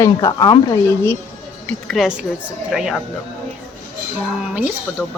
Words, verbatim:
Маленька амбра її підкреслює цю троянду. Мені сподобалося.